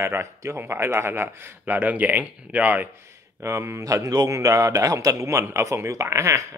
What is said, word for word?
rồi, chứ không phải là là là đơn giản. Rồi um, Thịnh luôn để thông tin của mình ở phần miêu tả ha.